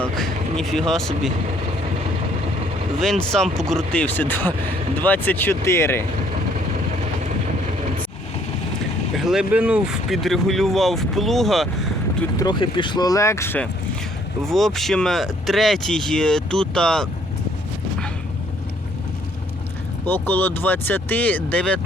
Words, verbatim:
Так, ніфіга собі. Він сам покрутився. двадцять чотири. Глибину підрегулював плуга. Тут трохи пішло легше. В общем, третій тут около двадцять дев'ять.